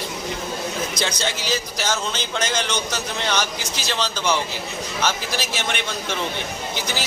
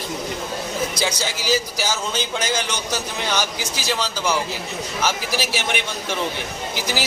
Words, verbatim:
चर्चा के लिए तो तैयार होना ही पड़ेगा। लोकतंत्र में आप किसकी जबान दबाओगे? आप कितने कैमरे बंद करोगे? कितनी